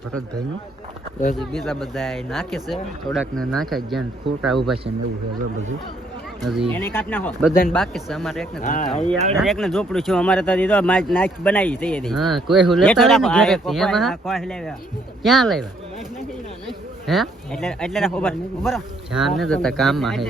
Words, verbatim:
ભરતભાઈનું પછી બીજા બધા નાખે છે, થોડાક ને નાખે જ્યાં ખોટા ઉભા છે ને એવું છે બધું. બધાને બાકી છે, અમારે એકને એકને ઝોપડું છું અમારે તો દીધો નાચ બનાવી થઈ હતી. હા કોઈ હું લેતા આવે ને ઘરે થી એમાં કોઈ લાવ્યા ક્યાં લાવ્યા હે એટલે એટલે રાખો ઉપર ઉપર જાન ને જતા કામ માં હે